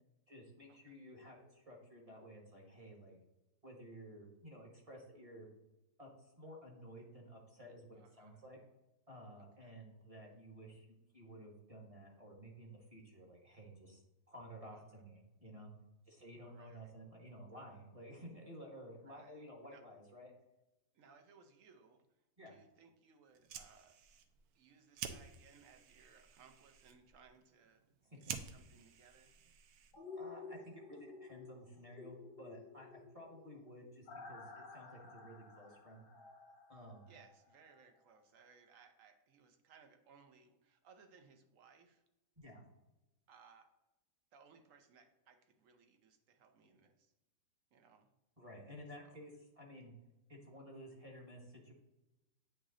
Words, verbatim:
Just make sure you have it structured that way. It's like, hey, like whether you're, you know, express that you're ups more annoyed than upset is what it sounds like. Uh, and that you wish he would have done that, or maybe in the future, like, hey, just pawn it off to me, you know, just say you don't know Right. nothing, like, you know, lie, like, or lie, Right. you know, white Now, lies, right? now, if it was you, do you Yeah. think you would uh, use this guy again as your accomplice in trying to put something together? Uh, I think it really depends on the scenario, but I, I probably would just because it sounds like it's a really close friend. Um, Yes, very, very close. I mean, I, I he was kind of the only, other than his wife, yeah, uh, the only person that I could really use to help me in this, you know. right. And in that So case, I mean, it's one of those hit or miss situations